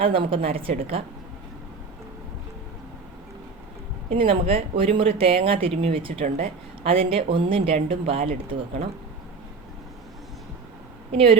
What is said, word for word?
അത് നമുക്കൊന്ന് അരച്ചെടുക്കാം. ഇനി നമുക്ക് ഒരു മുറി തേങ്ങ തിരുമ്മി വെച്ചിട്ടുണ്ട്. അതിൻ്റെ ഒന്നും രണ്ടും പാലെടുത്ത് വെക്കണം. ഇനി ഒരു